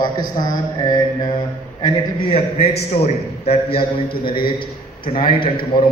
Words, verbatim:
Pakistan, and uh, and it will be a great story that we are going to narrate tonight and tomorrow.